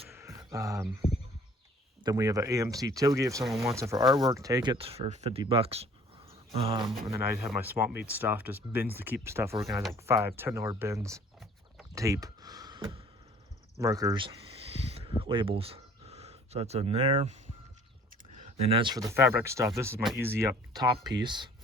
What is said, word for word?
Um, then we have an A M C tailgate. If someone wants it for artwork, take it for fifty bucks. Um, and then I have my swamp meat stuff, just bins to keep stuff organized, like five, ten dollar bins, tape, markers, labels. So that's in there. Then as for the fabric stuff, this is my Easy Up top piece.